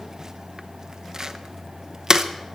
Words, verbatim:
(no speech)